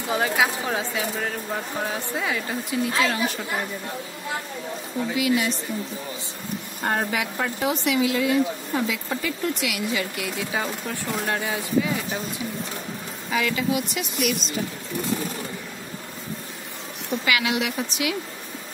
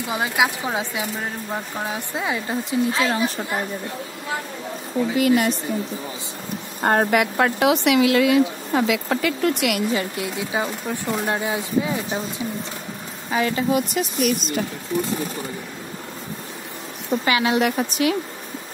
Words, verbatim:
গলায় কাজ করা আছে, এমব্রয়ডারি ওয়ার্ক করা আছে, আর এটা হচ্ছে নিচের অংশটা যাবে খুবই নাইস কিন্তু। আর ব্যাক পার্টটাও সিমিলার, ব্যাক পার্টটা একটু চেঞ্জ আর কি, যেটা উপর শোল্ডারে আসবে এটা হচ্ছে নিচে, আর এটা হচ্ছে স্লিভসটা। তো প্যানেল দেখাচ্ছি,